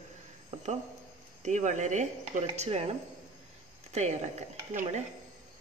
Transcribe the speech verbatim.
അപ്പം തീ വളരെ കുറച്ച് വേണം തയ്യാറാക്കാൻ. നമ്മുടെ